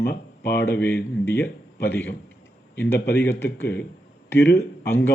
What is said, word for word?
நம்ம பாட வேண்டிய பதிகம். இந்த பதிகத்துக்கு திரு அங்கம்